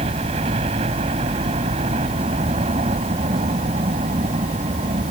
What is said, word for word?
(no speech)